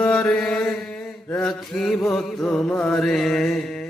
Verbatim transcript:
রখিব তোমারে।